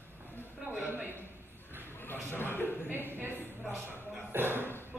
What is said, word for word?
Praво imaju. Vaša. E, jes, bravo.